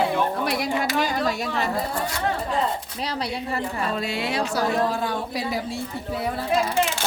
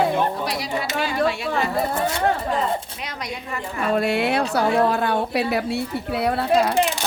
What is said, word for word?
เอาใหม่ยังทันแม่เอาใหม่ยังทันแม่เอาใหม่ยังทันเอาแล้วสวเราเป็นแบบนี้อีกแล้วนะคะ